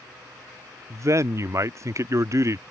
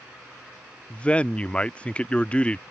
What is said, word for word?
Then you might think it your duty